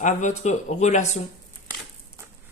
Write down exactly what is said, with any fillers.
à votre relation.